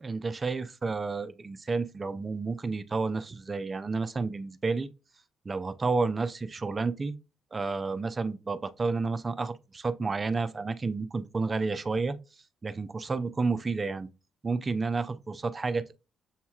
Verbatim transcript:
أنت شايف آه، الإنسان في العموم ممكن يطور نفسه إزاي؟ يعني أنا مثلا بالنسبة لي لو هطور نفسي في شغلانتي، آه مثلا ب- بضطر إن أنا مثلا آخد كورسات معينة في أماكن ممكن تكون غالية شوية، لكن كورسات بتكون مفيدة يعني. ممكن إن أنا آخد كورسات حاجة